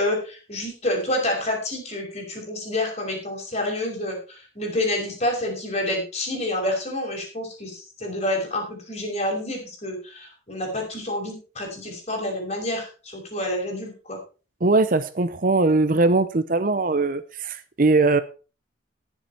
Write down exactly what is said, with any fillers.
Heu, juste, toi, ta pratique que tu considères comme étant sérieuse, heu, ne pénalise pas celles qui veulent être chill et inversement. Mais je pense que ça devrait être un peu plus généralisé parce qu'on n'a pas tous envie de pratiquer le sport de la même manière, surtout à l'âge adulte, quoi. Ouais, ça se comprend, heu, vraiment totalement, heu et heu